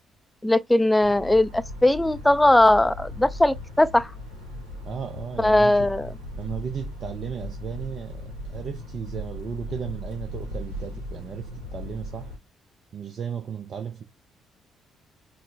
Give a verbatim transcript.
لكن آه، الاسباني طغى، دخل اكتسح. اه اه، ف يعني انت لما جيتي تتعلمي اسباني عرفتي زي ما بيقولوا كده من اين تؤكل الكتف، يعني عرفتي تتعلمي صح، مش زي ما كنا بنتعلم في